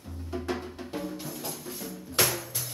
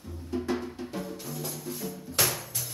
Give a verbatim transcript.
(no speech)